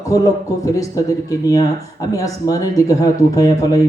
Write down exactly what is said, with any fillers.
লক্ষ লক্ষ ফেরেশতাদেরকে নিয়ে আমি আসমানের দিকে হাত উঠাইয়া ফেলাই।